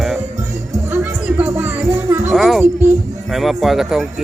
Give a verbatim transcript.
เอาห้าสิบกว่าๆด้วยนะเอาหกสิบปีให้มาปล่อยกระทง